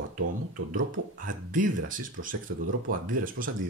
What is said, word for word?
ατόμου τον τρόπο αντίδρασης, προσέξτε τον τρόπο αντίδρασης, πώς αντιδρά